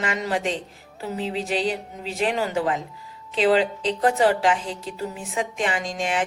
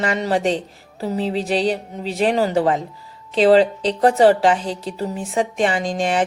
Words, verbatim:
मध्ये तुम्ही विजय विजय नोंदवाल. केवळ एकच अट आहे की तुम्ही सत्य आणि न्यायाची